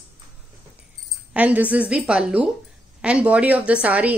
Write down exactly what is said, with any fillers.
And this is the pallu and body of the saree